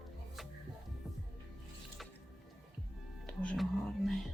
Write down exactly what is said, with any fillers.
Дуже гарний.